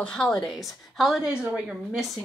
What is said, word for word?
Holidays. Holidays are where you're missing